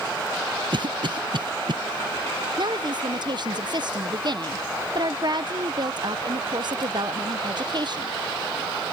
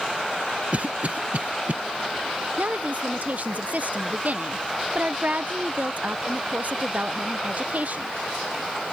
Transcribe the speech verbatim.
None of these limitations exist in the beginning, but are gradually built up in the course of development and education.